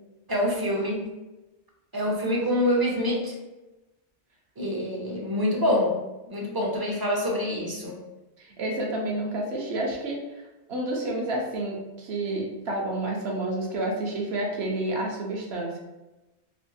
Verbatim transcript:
É um filme. É um filme com o Will Smith. E muito bom. Muito bom. Também fala sobre isso. Esse eu também nunca assisti. Acho que um dos filmes assim que estavam mais famosos que eu assisti foi aquele A Substância.